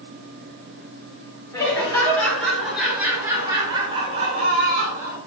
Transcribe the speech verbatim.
(no speech)